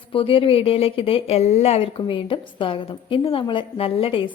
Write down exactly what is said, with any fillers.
പുതിയൊരു വീഡിയോയിലേക്ക് ഇതേ എല്ലാവർക്കും വീണ്ടും സ്വാഗതം. ഇന്ന് നമ്മൾ നല്ല ടേസ്റ്റ്